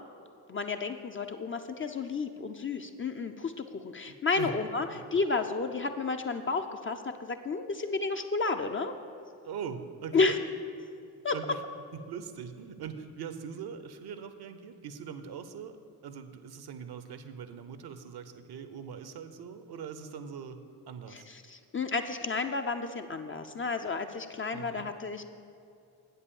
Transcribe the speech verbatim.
Wo man ja denken sollte, Omas sind ja so lieb und süß. Mm -mm, Pustekuchen. Meine Oma, die war so, die hat mir manchmal den Bauch gefasst und hat gesagt, ein hm, bisschen weniger Schokolade, ne? Oh, okay. Lustig. Und wie hast du so früher darauf reagiert? Gehst du damit auch so? Also ist es dann genau das gleiche wie bei deiner Mutter, dass du sagst, okay, Oma ist halt so? Oder ist es dann so anders? Hm, als ich klein war, war ein bisschen anders. Ne? Also als ich klein war, da Mhm. hatte ich